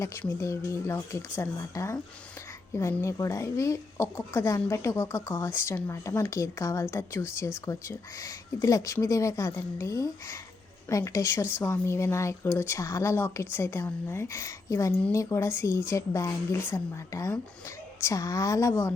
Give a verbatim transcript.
Lakshmidevi lockets అనమాట. ఇవన్నీ కూడా ఇవి ఒక్కొక్క దాన్ని బట్టి ఒక్కొక్క కాస్ట్ అనమాట. మనకి ఏది కావాలో అది చూస్ చేసుకోవచ్చు. ఇది లక్ష్మీదేవే కాదండి, వెంకటేశ్వర స్వామి, వినాయకుడు చాలా లాకెట్స్ అయితే ఉన్నాయి. ఇవన్నీ కూడా సీజెడ్ బ్యాంగిల్స్ అనమాట. చాలా బాగున్నాయి.